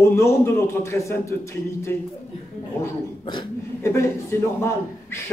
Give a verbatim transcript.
Au nom de notre très sainte Trinité. Bonjour. Eh bien, c'est normal.